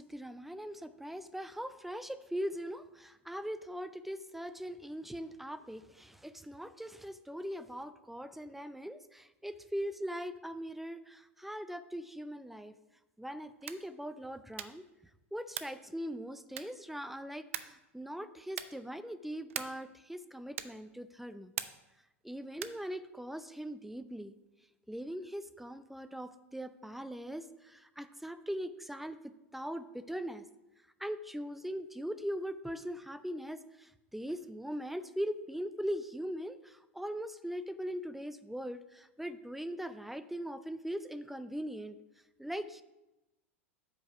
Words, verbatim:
Ramayana, I'm surprised by how fresh it feels, you know. Every thought it is such an ancient epic. It's not just a story about gods and demons, it feels like a mirror held up to human life. When I think about Lord Ram, what strikes me most is Ra- like not his divinity but his commitment to dharma even when it cost him deeply. Leaving his comfort of their palace, accepting exile without bitterness, and choosing duty over personal happiness, these moments feel painfully human, almost relatable in today's world where doing the right thing often feels inconvenient. Like